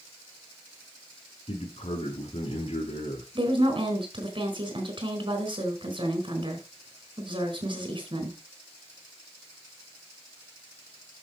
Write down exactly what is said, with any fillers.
He departed with an injured air. There was no end to the fancies entertained by the Sioux concerning thunder, observes Missus Eastman.